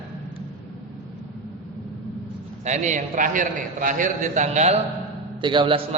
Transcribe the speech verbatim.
Nah ini yang terakhir nih, terakhir di tanggal tiga belas Maret.